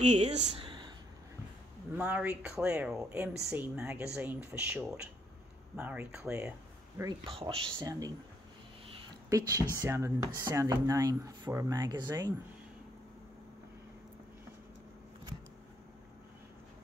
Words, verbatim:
is Marie Claire, or M C magazine for short. Marie Claire. Very posh sounding, bitchy sounding, sounding name for a magazine.